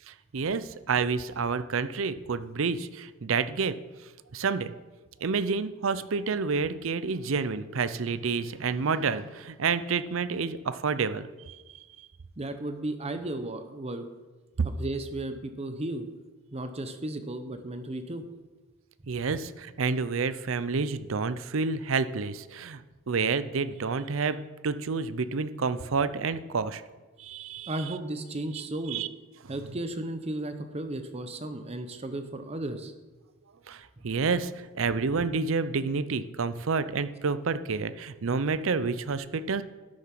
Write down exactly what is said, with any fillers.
Yes, I wish our country could bridge that gap someday. Imagine hospital where care is genuine, facilities and modern, and treatment is affordable. That would be ideal wo- world, a place where people heal, not just physical but mentally too. Yes, and where families don't feel helpless, where they don't have to choose between comfort and cost. I hope this changes soon. Healthcare shouldn't feel like a privilege for some and struggle for others. Yes, everyone deserves dignity, comfort, and proper care, no matter which hospital